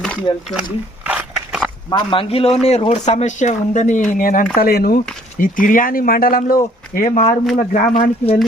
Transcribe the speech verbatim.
వెళ్తుంది. మా మంగిలోనే రోడ్ సమస్య ఉందని నేను అంటలేను. ఈ తిర్యాని మండలంలో ఏ మారుమూల గ్రామానికి వెళ్ళి